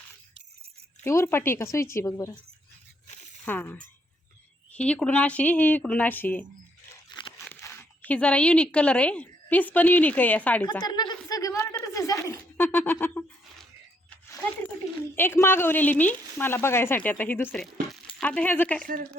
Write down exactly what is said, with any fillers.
ती उरपाटी का सुईची बघ बरं. हां ही इकडून अशी, ही इकडून अशी आहे. ही जरा युनिक कलर आहे, पीस पण युनिक आहे या साडीचा. एक मागवलेली मी मला बघायसाठी, आता ही दुसरी. आता ह्याचं काय